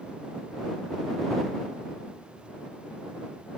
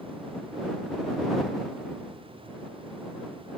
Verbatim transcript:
(no speech)